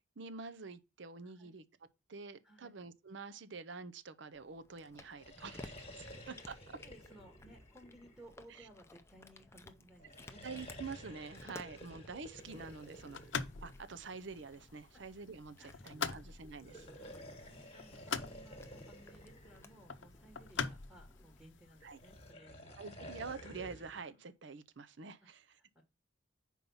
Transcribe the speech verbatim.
に、まず行っておにぎり買って、はい。多分その足でランチとかで大戸屋に入ると思います。特にその、ね、コンビニと大戸屋は絶対に外せないんですよね。絶対行きますね。はい。もう大好きなので、そのあ、あとサイゼリヤですね。サイゼリヤも絶対に外せないです。あの、私のファミリーレストランも、もうサイゼリヤはもう限定なんではい。すね、とりあえず。サイゼリヤはとりあえず、はい、絶対行きますね。あ、あ